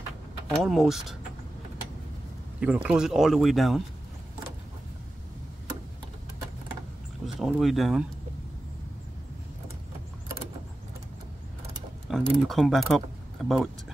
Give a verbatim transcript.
almost, you're going to close it all the way down. Close it all the way down. And then you come back up about